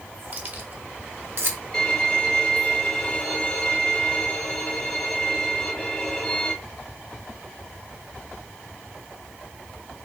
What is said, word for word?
(no speech)